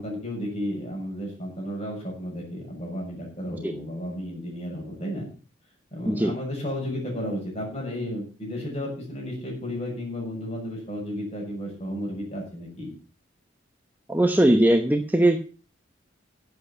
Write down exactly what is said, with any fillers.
সন্তানকেও দেখি, আমাদের সন্তানরাও স্বপ্ন দেখে। বাবা আমি ডাক্তার হব, জি, বাবা আমি ইঞ্জিনিয়ার হব, তাই না? এবং জি। আমাদের সহযোগিতা করা উচিত। আপনার এই বিদেশে যাওয়ার পিছনে নিশ্চয়ই পরিবার কিংবা বন্ধু-বান্ধবের সহযোগিতা কিংবা সহমর্মিতা আছে নাকি? অবশ্যই যে একদিক থেকে